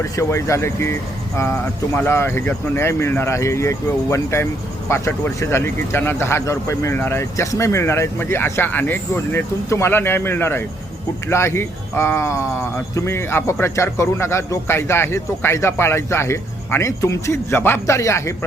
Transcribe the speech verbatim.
वर्ष वय झालं की तुम्हाला ह्याच्यातून न्याय मिळणार आहे. एक वन टाईम पासष्ट वर्ष झाली की त्यांना दहा हजार रुपये मिळणार आहेत, चष्मे मिळणार आहेत. म्हणजे अशा अनेक योजनेतून तुम्हाला न्याय मिळणार आहे. कुठलाही तुम्ही अपप्रचार करू नका. जो कायदा आहे तो कायदा पाळायचा आहे आणि तुमची जबाबदारी आहे.